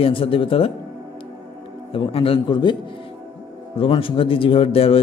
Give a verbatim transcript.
Answer দেবে তারা এবং আন্ডারলাইন করবে। রোমান সংখ্যা দিয়ে যেভাবে দেওয়া রয়েছে